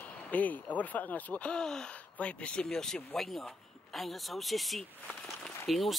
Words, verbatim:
Eh, apa fa nga so? Vai pesi meu se wanga. Ai nga so se si. Ingu